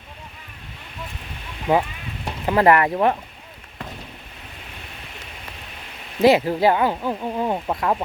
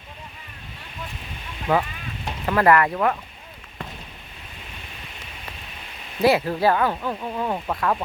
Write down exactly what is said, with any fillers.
บ่ธรรมดาอยู่บ่เด้ถือแล้วเอ้าเอ้าเอ้าปลาขาว